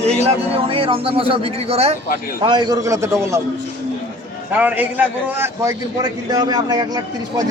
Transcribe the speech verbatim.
এইগুলা যদি উনি রমজান মাসে বিক্রি করে তাহলে এই গরুগুলোতে ডবল লাভ, কারণ এইগুলা গরু কয়েকদিন পরে কিনতে হবে আপনাকে এক লাখ তিরিশ পঁয়ত্রিশ